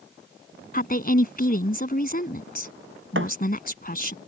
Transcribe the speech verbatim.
Had they any feelings of resentment? Was the next question.